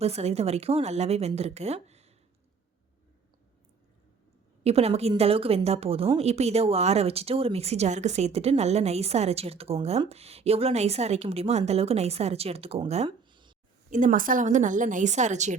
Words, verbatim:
முப்பது சதவீதம் வரைக்கும் நல்லாவே வெந்திருக்கு. இப்போ நமக்கு இந்த அளவுக்கு வெந்தால் போதும். இப்போ இதை ஆற வச்சுட்டு ஒரு மிக்ஸி ஜாருக்கு சேர்த்துட்டு நல்லா நைஸாக அரைச்சி எடுத்துக்கோங்க. எவ்வளோ நைஸாக அரைக்க முடியுமோ அந்தளவுக்கு நைஸாக அரைச்சி எடுத்துக்கோங்க. இந்த மசாலா வந்து நல்லா நைஸாக அரைச்சி